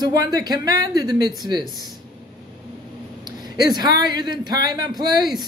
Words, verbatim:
the one that commanded the mitzvahs, is higher than time and place.